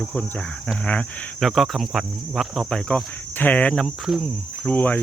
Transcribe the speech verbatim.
ทุกคนจ้ะนะฮะแล้วก็คำขวัญวัดต่อไปก็แท้น้ำผึ้งรวย